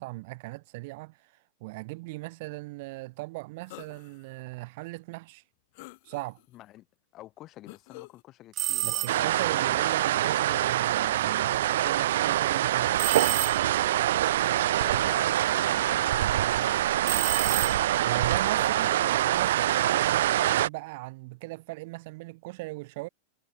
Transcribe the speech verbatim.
طعم أكلات سريعة، وأجيب لي مثلا آه، طبق مثلا آه، حلة محشي. صعب. مع إن او كشري، بس انا باكل كشري كتير بس وانا الكشري بيقول لك الكشري يعني بيقول لك الكشري مش لو ده مصري يبقى ده مصري. بتتكلم بقى عن كده الفرق مثلا بين الكشري والشاورما.